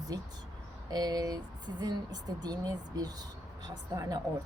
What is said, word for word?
Ee, sizin istediğiniz bir hastane ortamı